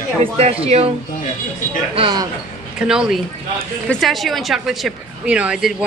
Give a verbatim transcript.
pistachio, uh, cannoli, pistachio and chocolate chip. You know, I did one.